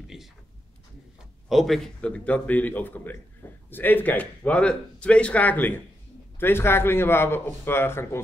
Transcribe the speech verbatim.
Easy. Hoop ik dat ik dat bij jullie over kan brengen. Dus even kijken. We hadden twee schakelingen. Twee schakelingen waar we op uh, gaan concentreren.